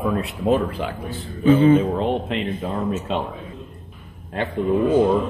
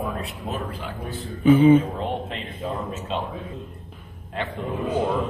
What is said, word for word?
furnished motorcycles. Mm-hmm. They were all painted the Army color. After the war,